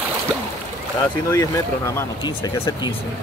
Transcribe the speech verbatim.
Estaba haciendo diez metros nada más, no quince, hay que hacer quince.